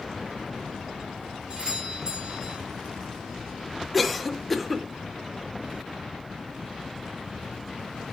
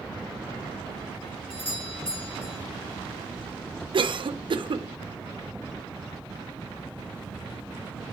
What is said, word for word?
(no speech)